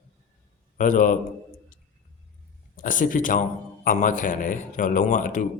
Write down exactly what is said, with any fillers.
။ဒါဆိုတော့အစစ်ဖြစ်ချောင်းအာမခံတယ်ကျွန်တော်လုံးဝအတူ